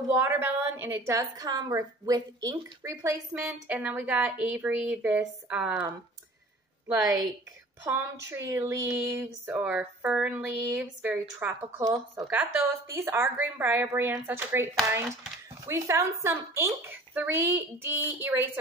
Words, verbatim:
watermelon, and it does come with, with ink replacement. And then we got Avery this um, like palm tree leaves or fern leaves, very tropical. So got those. These are Greenbrier brand, such a great find. We found some ink three D erasers.